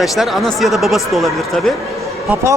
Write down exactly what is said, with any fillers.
Arkadaşlar anası ya da babası da olabilir tabi. Papağan